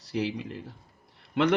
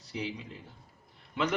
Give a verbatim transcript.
सी आई मिलेगा। मतलब